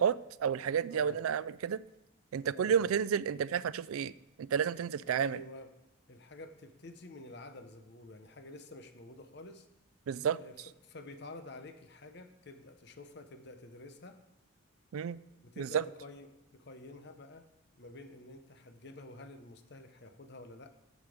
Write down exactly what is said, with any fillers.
او الحاجات دي، او ان انا اعمل كده. انت كل يوم بتنزل انت مش عارف هتشوف ايه، انت لازم تنزل تعامل. هو الحاجه بتبتدي من العدم زي ما بيقولوا، يعني حاجه لسه مش موجوده خالص. آه، ف- بالظبط. فبيتعرض عليك الحاجه، تبدا تشوفها، تبدا تدرسها، امم. وتبدا بالظبط. تقيم تقيمها بقى ما بين ان انت هتجيبها وهل المستهلك هياخدها ولا لا.